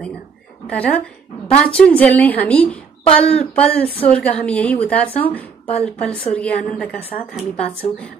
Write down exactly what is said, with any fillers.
तर बाँचुन्जेल नै हामी पल पल स्वर्ग हामी यही उतार्छौं, पल पल स्वर्गीय आनन्दका साथ हामी बाँच्छौं।